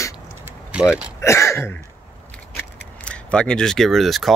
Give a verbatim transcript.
But if I can just get rid of this cough